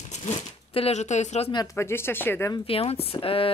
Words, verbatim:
Tyle, że to jest rozmiar dwadzieścia siedem, więc... Yy,